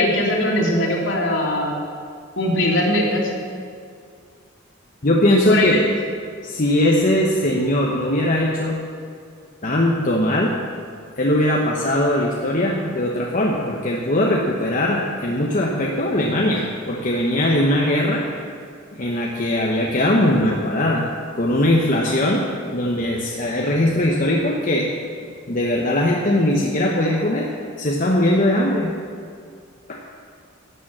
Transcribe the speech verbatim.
hay que hacer lo necesario para cumplir las metas. Yo pienso que si ese señor no hubiera hecho tanto mal, él hubiera pasado a la historia de otra forma, porque pudo recuperar en muchos aspectos Alemania, porque venía de una guerra en la que había quedado muy mal parada, con una inflación donde hay registros históricos que de verdad la gente ni siquiera puede comer, se está muriendo de hambre.